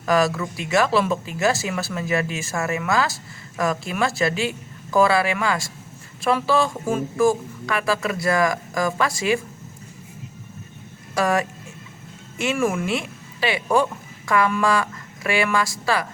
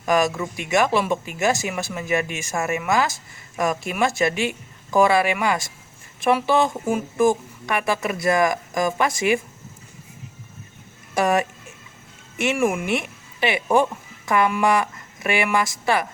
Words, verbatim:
uh, grup tiga, kelompok tiga, Simas menjadi Saremas, uh, Kimas jadi Koraremas. Contoh untuk kata kerja uh, pasif, uh, Inuni Teo Kama Remasta.